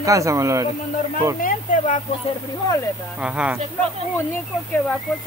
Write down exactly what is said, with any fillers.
Cansa, Malverde. Como normalmente Por... va a cocer frijoles, ¿verdad? Ajá. Es lo único que va a cocer.